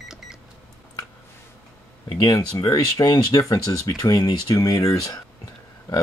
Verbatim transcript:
Again, some very strange differences between these two meters.